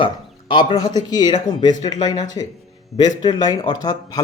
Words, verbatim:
আপনার হাতে কি এরকম বেস্টেড লাইন আছে? বেস্টেড লাইন অর্থাৎ